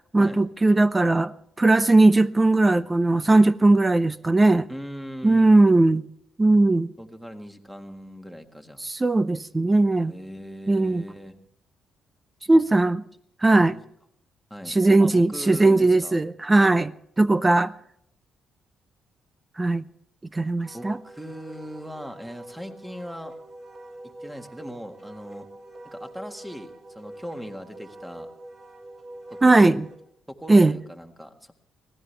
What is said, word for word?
まあ、はい。特急だから、プラスにじゅっぷんぐらいかな。さんじゅっぷんぐらいですかうーね。うん。ん。うん。東京からにじかんぐらいか、じゃあ。そうですね。えええしゅんさん。はい。ー、はい。修善あ、寺、修善寺僕ですか？です。はい。どこか、はい。行かれました？僕は、えー最近は行ってないんですけど、でも、あの、なんか新しい、その興味が出てきたところ、はい。ところというええ。かなんか、